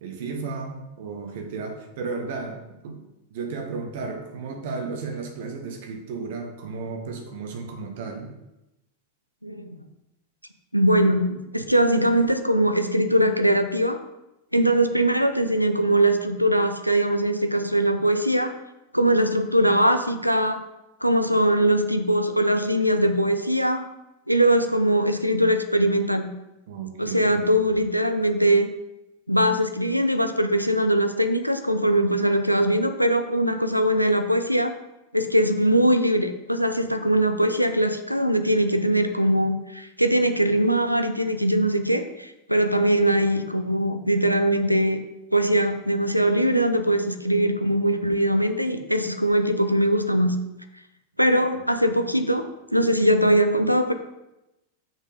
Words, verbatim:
el FIFA o G T A, pero verdad, yo te iba a preguntar, ¿cómo tal, no sé, en las clases de escritura, cómo, pues, cómo son como tal? Bueno, es que básicamente es como escritura creativa. Entonces, primero te enseñan como la estructura básica, digamos, en este caso de la poesía, cómo es la estructura básica, cómo son los tipos o las líneas de poesía, y luego es como escritura experimental. Ok, O sea, tú literalmente vas escribiendo y vas perfeccionando las técnicas conforme pues a lo que vas viendo, pero una cosa buena de la poesía es que es muy libre. O sea, si está como una poesía clásica donde tiene que tener como, que tiene que rimar y tiene que yo no sé qué, pero también hay como literalmente poesía demasiado libre donde puedes escribir como muy fluidamente y eso es como el tipo que me gusta más. Pero hace poquito, no sé si ya te había contado,